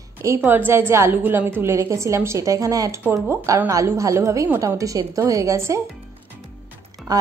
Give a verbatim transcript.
এই পর্যায়ে যে আলুগুলো আমি তুলে রেখেছিলাম সেটা এখানে অ্যাড করব, কারণ আলু ভালোভাবেই মোটামুটি সেদ্ধ হয়ে গেছে।